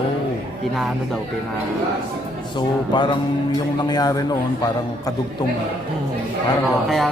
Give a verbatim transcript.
Oh, pinaano daw, pina... So parang yung nangyari noon, parang kadugtong. Hmm. Parang, kaya